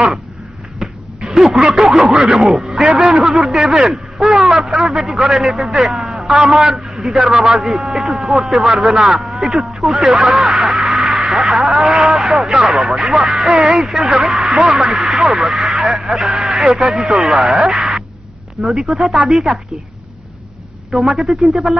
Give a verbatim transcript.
টুকরো টুকরো করে দেবো। দেবেন হুজুর দেবেন, কোন মাথার বেটি করে নিতেছে। আমার দিদার বাবাজি একটু ধরতে পারবে না, একটু ছুটে পারবে। এই শেষ যাবে বড় লাগে বড় লাগে। এটা কি চলবা? নদী কোথায় তা দিয়ে কাজকে তোমাকে তো চিনতে পারলাম।